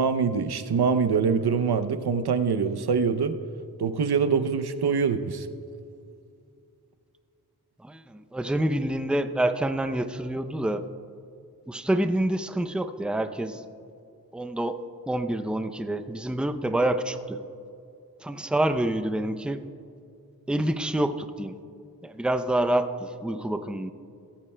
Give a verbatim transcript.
mıydı, içtima mıydı, öyle bir durum vardı. Komutan geliyordu, sayıyordu. dokuz ya da dokuz buçukta uyuyorduk biz. Aynen. Acemi Birliği'nde erkenden yatırıyordu da Usta Birliği'nde sıkıntı yoktu ya. Herkes onda, on birde, on ikide. Bizim bölük de bayağı küçüktü. Tank savar bölüğüydü benimki. elli kişi yoktuk diyeyim. Yani biraz daha rahattı uyku bakımından.